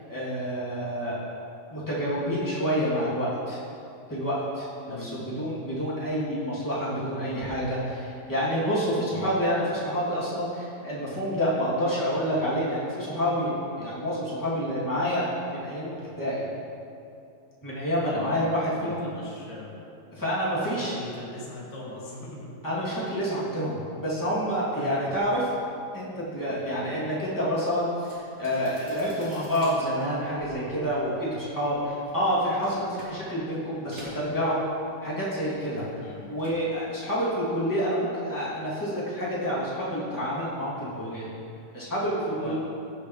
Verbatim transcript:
آآ متجاوبين شوية مع الوقت، بالوقت نفسه إمم. بدون بدون أي مصلحة، بدون أي حاجة. يعني بُص في صحابي أنا في صحابي أصلًا المفهوم ده ما أقدرش أقول لك عليه، لإن في صحابي يعني معظم صحابي اللي معايا من أيام ابتدائي، من أيام ما أنا معايا الواحد ما فيهم. كناش فأنا ما فيش ل لسه خدتهم أصلًا. أنا مش فاكر لسه عدّيتهم، بس هم يعني تعرف أنت ت يعني إنّك أنت مثلًا آآ لعبتوا مع بعض زمان حاجة زي كده وبقيتوا صحاب، آه في حصلت في مشاكل بينكم بس بترجعوا، حاجات زي كده. إمم. وأصحابي في الكلية أنا ممكن أ أنفّذ لك الحاجة دي على أصحابي اللي اتعاملت معاهم في الكلية. أصحابي اللي في الكل